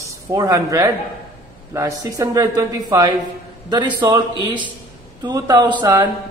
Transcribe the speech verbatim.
four hundred plus six hundred twenty-five. The result is two thousand